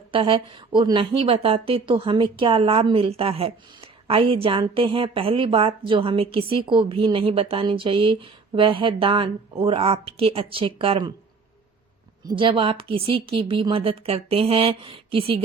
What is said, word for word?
सकता है और नहीं बताते तो हमें क्या लाभ मिलता है। आइए जानते हैं। पहली बात जो हमें किसी को भी नहीं बतानी चाहिए वह है दान और आपके अच्छे कर्म। जब आप किसी की भी मदद करते हैं, किसी